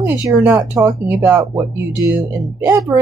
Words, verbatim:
As long as you're not talking about what you do in the bedroom,